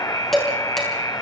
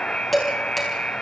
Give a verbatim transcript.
(no speech)